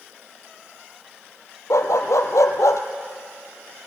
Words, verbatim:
(no speech)